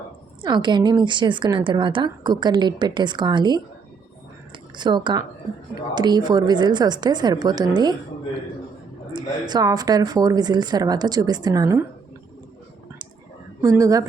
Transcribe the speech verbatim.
Okay అండి, mix చేసుకున్న తర్వాత కుక్కర్ లిడ్ పెట్టేసుకోవాలి. సో ఒక త్రీ ఫోర్ విజిల్స్ వస్తే సరిపోతుంది. సో ఆఫ్టర్ ఫోర్ విజిల్స్ తర్వాత చూపిస్తున్నాను. ముందుగా